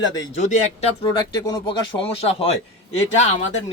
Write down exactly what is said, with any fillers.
যদি একটা প্রোডাক্টে কোনো প্রকার সমস্যা হয়, এটা আমাদের